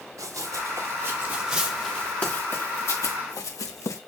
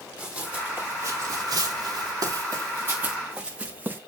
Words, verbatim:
(no speech)